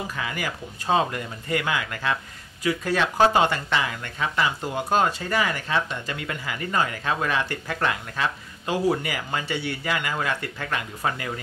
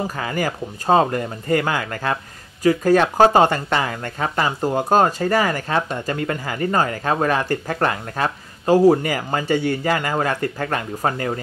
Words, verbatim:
ช่วงขาเนี่ยผมชอบเลยมันเท่มากนะครับจุดขยับข้อต่อต่างๆนะครับตามตัวก็ใช้ได้นะครับแต่จะมีปัญหานิดหน่อยนะครับเวลาติดแพ็คหลังนะครับตัวหุ่นเนี่ยมันจะยืนยากนะเวลาติดแพ็คหลังหรือฟันเนล